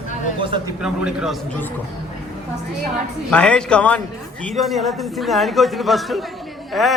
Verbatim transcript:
ఒక్కోసారి తిప్పినప్పుడు కూడా ఇక్కడ వస్తుంది చూసుకో. మహేష్ కమాన్, హీరోని ఎలా తెలిసింది? ఆయనకి వచ్చింది ఫస్ట్.